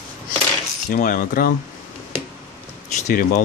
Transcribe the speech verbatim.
Снимаем экран. четыре болта.